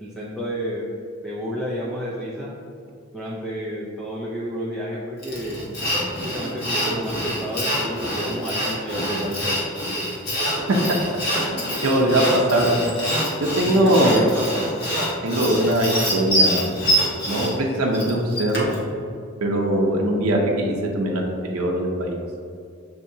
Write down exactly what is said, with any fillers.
el centro de, de burla, digamos, de risa durante todo lo que duró el viaje, porque justamente me sentí como más pesado y no me sentía como alguien que iba a volver a hacer. ¿Qué volvió a pasar? Yo tengo, tengo una historia, no precisamente un cerro, pero en un viaje que hice también al interior del país.